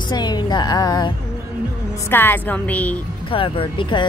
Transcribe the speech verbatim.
Soon the uh, sky's gonna be covered because